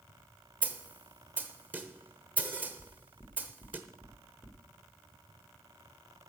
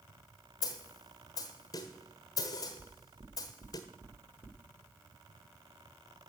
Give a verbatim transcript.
(no speech)